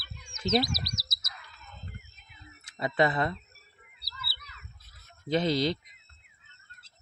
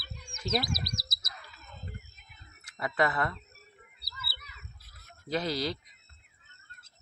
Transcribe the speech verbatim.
ठीक है। अतः यह एक